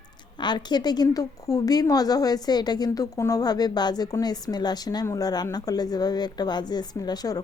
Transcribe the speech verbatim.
আর খেতে কিন্তু খুবই মজা হয়েছে। এটা কিন্তু কোনোভাবে বাজে কোনো স্মেল আসে না, মূলা রান্না করলে যেভাবে একটা বাজে স্মেল আসে ওরকম